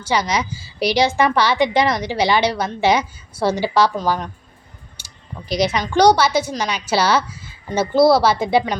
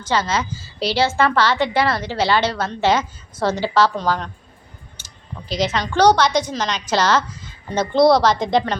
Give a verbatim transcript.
காமிச்சாங்க. வீடியோஸ் தான் பார்த்துட்டு தான் நான் வந்துட்டு விளையாடவே வந்தேன். ஸோ வந்துட்டு பார்ப்போம் வாங்க. ஓகே கைஸ், அங்கே க்ளூ பார்த்து வச்சுருந்தேன் ஆக்சுவலாக. அந்த க்ளூவை பார்த்துட்டு தான் இப்போ நம்ம